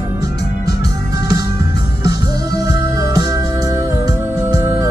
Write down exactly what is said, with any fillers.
(no speech)